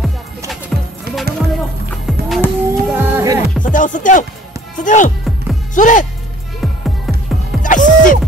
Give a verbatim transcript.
Setiu, setiu, setiu, sulit.